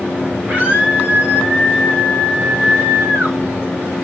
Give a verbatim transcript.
(no speech)